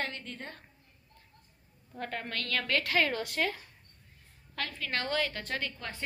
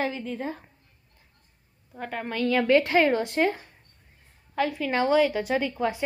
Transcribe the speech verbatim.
આવી દીધા તો આટામાં અહીંયા બેઠાડ્યો છે. અલ્ફીના હોય તો જરીક વાર